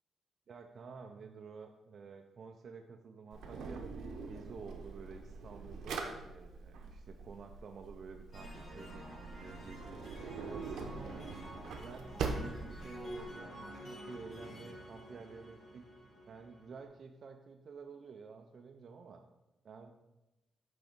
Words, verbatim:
Ya Kaan nedir o? Ee, konsere katıldım. Hatta bir ara bir gezi oldu böyle İstanbul'da. Ee, işte konaklamalı böyle bir tane gezi oldu. Yani şey oldu. Çok eğlenme, kamp yerlerine gittik. Yani güzel keyifli aktiviteler oluyor. Yalan söylemeyeceğim ama yani